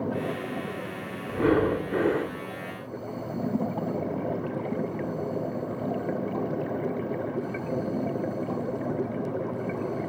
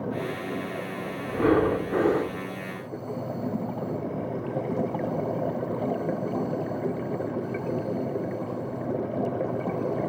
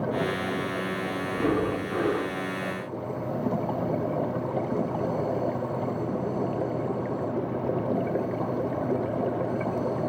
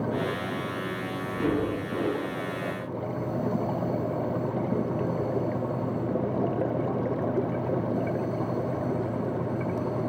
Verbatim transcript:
(no speech)